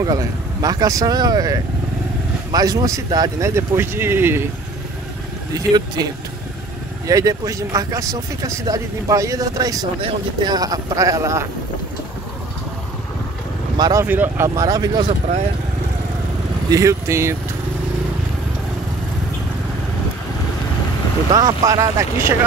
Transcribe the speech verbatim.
Galera, Marcação é mais uma cidade, né? Depois de, de Rio Tinto. E aí depois de Marcação fica a cidade de Baía da Traição, né? Onde tem a, a praia lá, Maravilho, a maravilhosa praia de Rio Tinto. Vou dar uma parada aqui e chegar